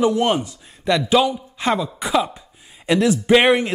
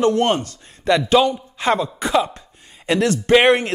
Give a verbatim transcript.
the ones that don't have a cup, and this bearing is